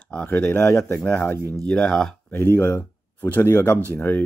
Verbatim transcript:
啊，佢哋咧一定咧嚇願意咧嚇俾呢個付出呢個金錢去